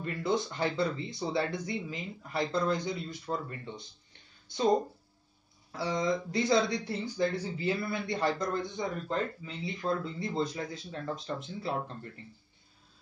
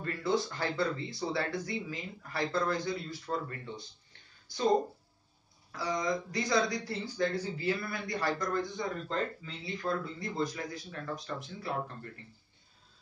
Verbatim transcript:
Windows Hyper-V. So that is the main hypervisor used for Windows. So uh, these are the things, that is the V M M and the hypervisors are required mainly for doing the virtualization kind of stuffs in cloud computing.